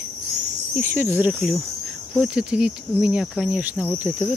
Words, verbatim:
И все это взрыхлю. Вот этот вид у меня, конечно, вот это.